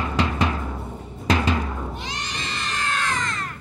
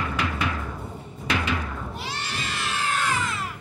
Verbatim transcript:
(no speech)